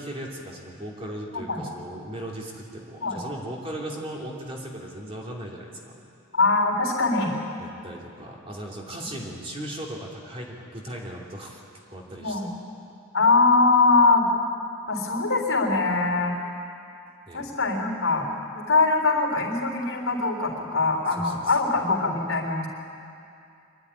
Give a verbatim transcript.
てるやつがそのボーカルというかそのメロディー作っても、じゃあそのボーカルがその音程出せるかで全然わかんないじゃないですか。ああ、確かに。だったりとか、あとなんかその歌詞の抽象度が高いとか具体なのとか結構あったりして。ああ、そうですよね。ね確かになんか歌えるかどうか演奏できるかどうかとか、あの合うかどうかみたいな